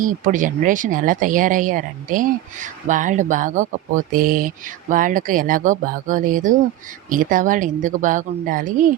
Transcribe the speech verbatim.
ఇప్పుడు జనరేషన్ ఎలా తయారయ్యారంటే వాళ్ళు బాగోకపోతే వాళ్ళకు ఎలాగో బాగోలేదు, మిగతా వాళ్ళు ఎందుకు బాగుండాలి,